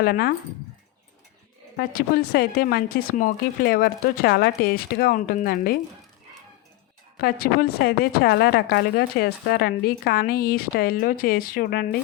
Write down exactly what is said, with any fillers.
వలన పచ్చి పులుసు అయితే మంచి స్మోకీ ఫ్లేవర్తో చాలా టేస్ట్గా ఉంటుందండి. పచ్చి పులుసు అయితే చాలా రకాలుగా చేస్తారండి, కానీ ఈ స్టైల్లో చేసి చూడండి,